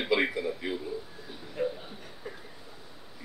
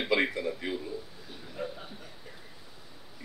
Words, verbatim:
ಬರೀತಾನ ದೇವ್ರು